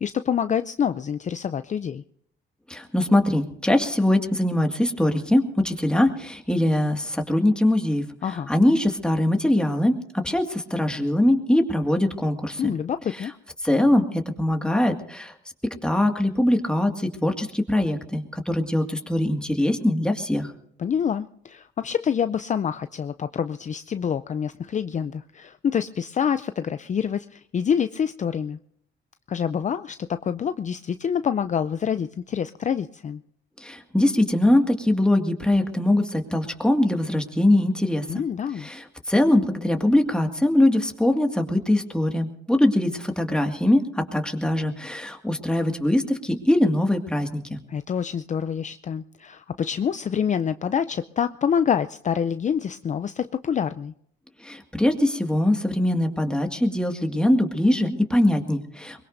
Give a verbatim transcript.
И что помогает снова заинтересовать людей? Но смотри, чаще всего этим занимаются историки, учителя или сотрудники музеев. Ага, Они ищут старые материалы, общаются с старожилами и проводят м, конкурсы. любопытно. В целом это помогает спектакли, публикации, творческие проекты, которые делают истории интереснее для всех. Поняла. Вообще-то я бы сама хотела попробовать вести блог о местных легендах. Ну, то есть писать, фотографировать и делиться историями. Скажи, а бывало, что такой блог действительно помогал возродить интерес к традициям? Действительно, такие блоги и проекты могут стать толчком для возрождения интереса. М, да. В целом, благодаря публикациям люди вспомнят забытые истории, будут делиться фотографиями, а также даже устраивать выставки или новые праздники. Это очень здорово, я считаю. А почему современная подача так помогает старой легенде снова стать популярной? Прежде всего, современная подача делает легенду ближе и понятнее.